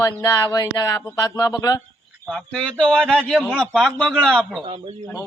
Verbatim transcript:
ના આવે એના આપણો પાક ના બગડે. પાક તો એ તો વાત સાચી, પણ પાક બગડે આપણો.